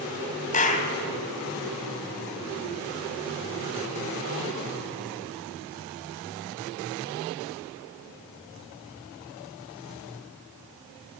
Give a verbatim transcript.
(no speech)